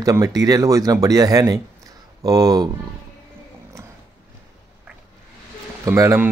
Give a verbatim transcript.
का मटेरियल वो इतना बढ़िया है नहीं। और तो मैडम